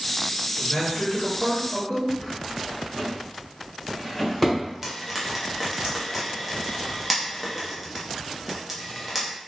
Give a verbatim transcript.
The master took a part of the book.